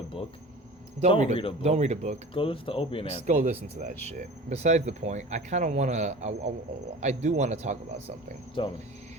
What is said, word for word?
a book. Don't, don't read, read a, a book. Don't read a book. Go listen to Opie and Anthony. Just go listen to that shit. Besides the point, I kind of want to... I, I, I do want to talk about something. Tell me.